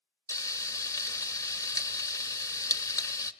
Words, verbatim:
(no speech)